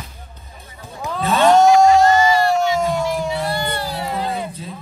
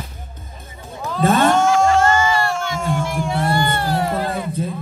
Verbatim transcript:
Dan